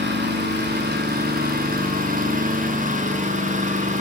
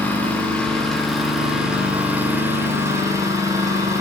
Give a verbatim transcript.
(no speech)